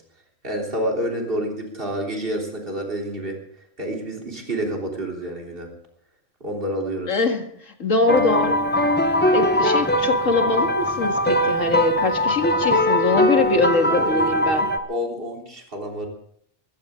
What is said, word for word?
Yani sabah öğlen doğru gidip ta gece yarısına kadar dediğin gibi. Ya iç, biz içkiyle kapatıyoruz yani güne. Onları alıyoruz. Eh, doğru doğru. E, şey çok kalabalık mısınız peki? Hani kaç kişi gideceksiniz? Ona göre bir öneride bulunayım ben. on on kişi falan var.